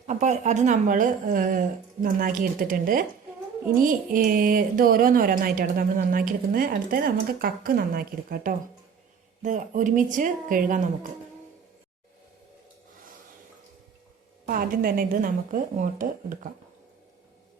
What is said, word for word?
അപ്പോൾ അത് നമ്മൾ നന്നാക്കി എടുത്തിട്ടുണ്ട്. ഇനി ഇത് ഓരോന്നോരോന്നായിട്ടാണ് നമ്മൾ നന്നാക്കി എടുക്കുന്നത്. അടുത്തത് നമുക്ക് കക്ക് നന്നാക്കി എടുക്കാം കേട്ടോ. ഇത് ഒരുമിച്ച് കഴുകാം നമുക്ക്. അപ്പോൾ ആദ്യം തന്നെ ഇത് നമുക്ക് ഇങ്ങോട്ട് എടുക്കാം.